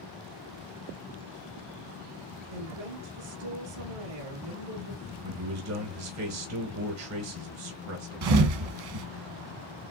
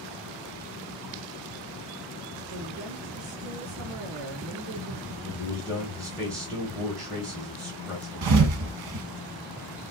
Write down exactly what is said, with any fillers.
He was done. His face still bore traces of suppressed emotion.